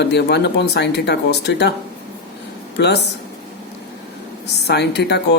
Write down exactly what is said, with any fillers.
कर दिया one upon sine theta cos theta plus sine theta cos